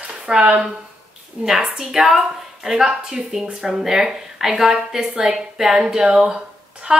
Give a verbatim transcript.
from Nasty Gal, and I got two things from there. I got this like bandeau top